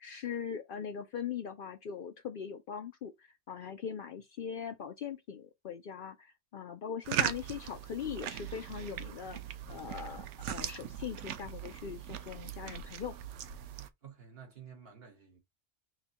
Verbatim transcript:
吃呃，那个蜂蜜的话就特别有帮助。啊，还可以买一些保健品回家，啊，包括现在那些巧克力也是非常有名的，呃，呃，手信可以带回去送送家人朋友。OK，那今天蛮感谢你。